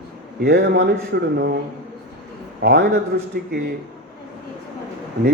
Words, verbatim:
ఏ మనుష్యుడును ఆయన దృష్టికి